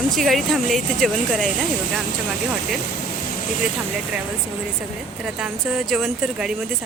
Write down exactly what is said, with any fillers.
आमची गाडी थांबली इथे जेवण करायला. हे बघा आमच्या मागे हॉटेल, इकडे थांबले ट्रॅव्हल्स वगैरे सगळे. तर आता आमचं जेवण तर गाडीमध्ये